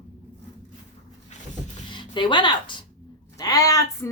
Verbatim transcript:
They went out. That's